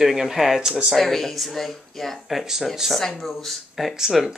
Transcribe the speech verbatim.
doing them hair to the same Very rhythm? easily, yeah. Excellent. Yeah, so, same rules. Excellent.